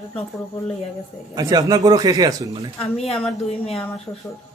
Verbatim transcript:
নপুর উপর লইয়া গেছে। আচ্ছা, আপনার ঘরে কে কে আছেন? মানে আমি, আমার দুই মেয়ে, আমার শ্বশুর।